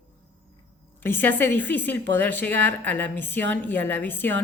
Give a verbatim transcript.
y se hace difícil poder llegar a la misión y a la visión